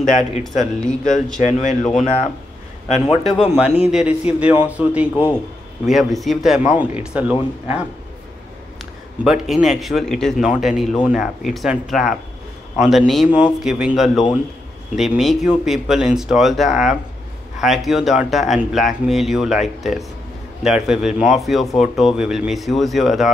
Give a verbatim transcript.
that it's a legal, genuine loan app, and whatever money they receive, they also think, oh, we have received the amount, it's a loan app. But in actual, it is not any loan app. It's a trap. On the name of giving a loan, they make you people install the app, hack your data, and blackmail you like this, that we will morph your photo, we will misuse your Aadhaar